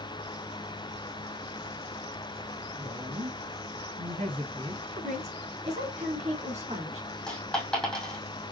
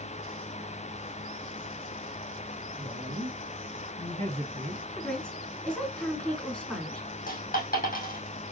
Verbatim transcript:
Then you hesitate. Prince, is that pancake or sponge?